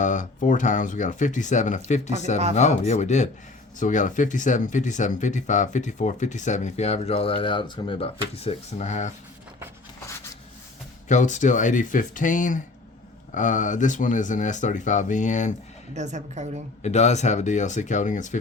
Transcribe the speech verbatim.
uh, four times. We got a fifty-seven, a fifty-seven. No, times. yeah, we did. So we got a fifty-seven, fifty-seven, fifty-five, fifty-four, fifty-seven. If you average all that out, it's going to be about fifty-six and a half. Code's still eighty fifteen. Uh, this one is an S thirty-five V N. It does have a coating. It does have a D L C coating. It's